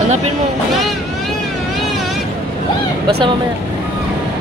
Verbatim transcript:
Hanapin mo. Basta mamaya.